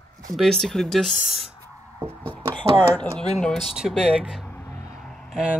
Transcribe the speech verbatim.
basically this part of the window is too big, and